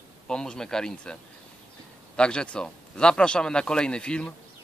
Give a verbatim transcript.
Pomóżmy Karince. Także co? Zapraszamy na kolejny film.